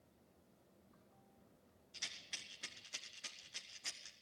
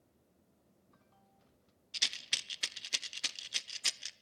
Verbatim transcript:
(no speech)